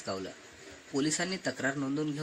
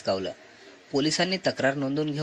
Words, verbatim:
गावलं. पोलिसांनी तक्रार नोंदवून घेऊन